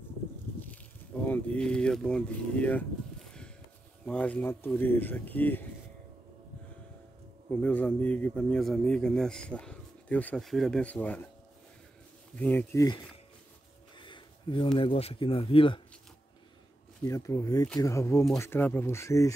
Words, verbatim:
Bom dia, bom dia. Mais natureza aqui com meus amigos e para minhas amigas nessa terça-feira abençoada. Vim aqui ver um negócio aqui na vila e aproveito e já vou mostrar para vocês